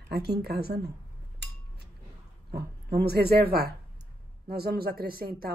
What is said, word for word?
Aqui em casa, não. Ó, vamos reservar. Nós vamos acrescentar